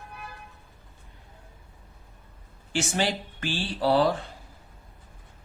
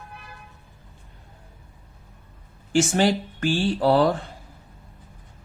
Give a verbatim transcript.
इसमें P और